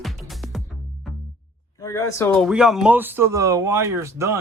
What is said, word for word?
All right, guys, so we got most of the wires done.